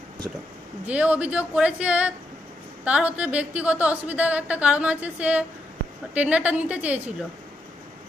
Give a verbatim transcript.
যে অভিযোগ করেছে তার হচ্ছে ব্যক্তিগত অসুবিধার একটা কারণ আছে, সে টেন্ডারটা নিতে চেয়েছিল